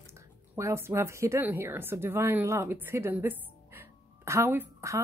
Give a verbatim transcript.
What else we have hidden here? So divine love, it's hidden. This how we how